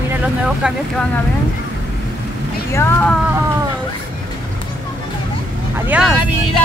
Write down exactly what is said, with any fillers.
Miren los nuevos cambios que van a ver. Adiós. Adiós.